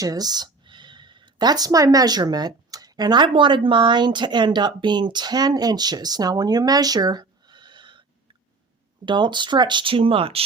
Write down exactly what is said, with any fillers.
That's my measurement. And I wanted mine to end up being ten inches. Now, when you measure, don't stretch too much.